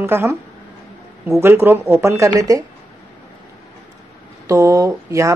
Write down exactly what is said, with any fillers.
का हम Google Chrome open कर लेते। तो यहाँ